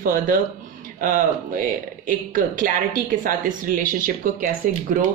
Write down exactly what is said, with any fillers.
further uh, एक clarity के साथ इस रिलेशनशिप को कैसे ग्रो